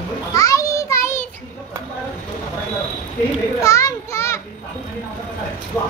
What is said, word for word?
Hi guys. Come, come.